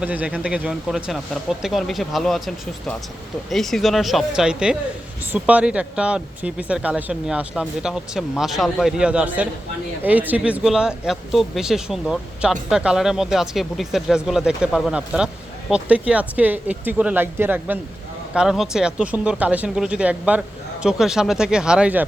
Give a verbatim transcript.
যে যেখান থেকে জয়েন করেছেন আপনারা প্রত্যেকে অনেক বেশি ভালো আছেন, সুস্থ আছেন। তো এই সিজনের সবচাইতে সুপার হিট একটা থ্রি পিসের কালেকশন নিয়ে আসলাম, যেটা হচ্ছে মাশাল বাই রিয়াজার্সের। এই থ্রি পিসগুলো এত বেশি সুন্দর, চারটা কালারের মধ্যে আজকে বুটিক্সের ড্রেসগুলো দেখতে পারবেন আপনারা। প্রত্যেকে আজকে একটি করে লাইক দিয়ে রাখবেন, কারণ হচ্ছে এত সুন্দর কালেকশনগুলো যদি একবার চোখের সামনে থেকে হারাই যায়